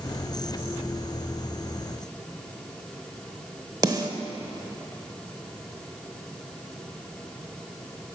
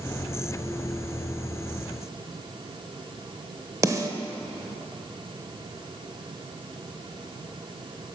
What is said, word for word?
(no speech)